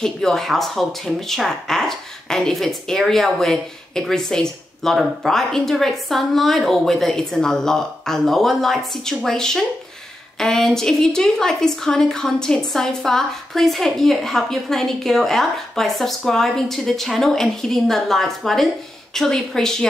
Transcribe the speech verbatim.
keep your household temperature at. And if it's area where it receives a lot of bright indirect sunlight, or whether it's in a, lo a lower light situation. And if you do like this kind of content so far, please help, you, help your planning girl out by subscribing to the channel and hitting the likes button. Truly appreciate